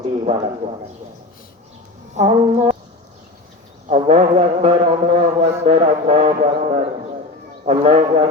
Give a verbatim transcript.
Allah Allahu Akbar, Allahu Akbar, Allahu Akbar, Allahu Akbar.